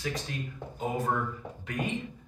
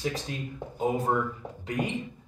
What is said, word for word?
sixty over B.